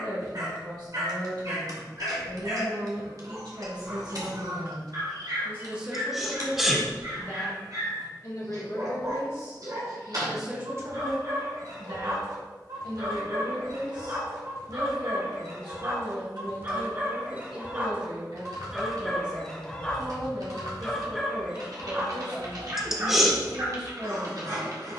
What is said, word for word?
across the narrative, and everyone each had a sense of belonging. Is it a social trouble that in the Great River Race? Is it a social trouble that in the Great River Race? No character is strong enough to maintain perfect equilibrium at the very outset. All of them difficult courage for a person who is experienced